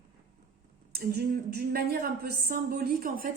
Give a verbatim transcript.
d'une d'une manière un peu symbolique, en fait,